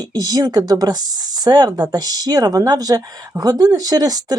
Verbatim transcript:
жінка добросердна та щира, вона вже години через три